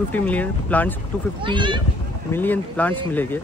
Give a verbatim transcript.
fifty million plants to fifty million plants मिलेंगे